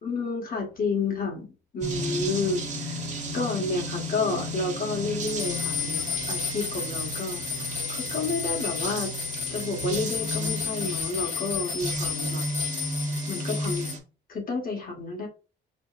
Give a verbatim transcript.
อืมค่ะจริงค่ะอืมก็เนี่ยค่ะก็เราก็เรื่อยๆค่ะในแบบอาชีพของเราก็คือก็ไม่ได้แบบว่าจะบอกว่าเรื่อยๆก็ไม่ใช่เนาะเราก็มีความแบบมันก็ทำคือตั้งใจทำนะได้